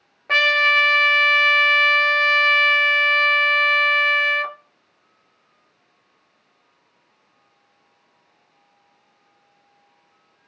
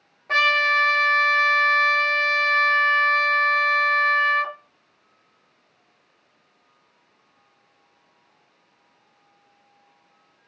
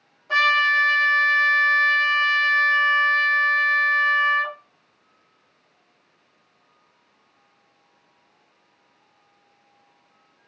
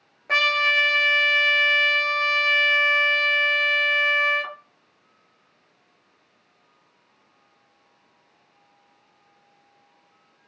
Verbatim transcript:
(no speech)